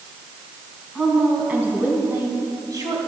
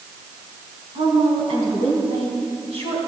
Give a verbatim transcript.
Homo and the Windmane, short